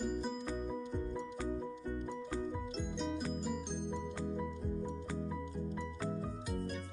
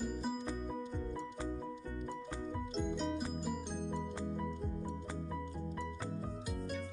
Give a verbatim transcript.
(no speech)